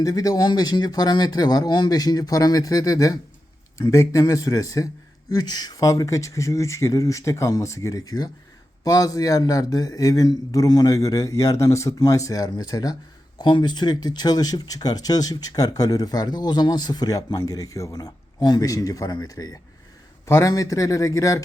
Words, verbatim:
Şimdi bir de on beşinci parametre var. on beşinci parametrede de bekleme süresi. üç fabrika çıkışı üç gelir. üçte kalması gerekiyor. Bazı yerlerde evin durumuna göre yerden ısıtmaysa eğer mesela kombi sürekli çalışıp çıkar, çalışıp çıkar kaloriferde. O zaman sıfır yapman gerekiyor bunu. on beşinci parametreyi. Parametrelere girerken